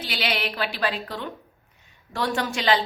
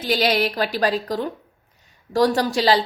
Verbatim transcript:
घेतलेली आहे एक वाटी बारीक करून, दोन चमचे लाल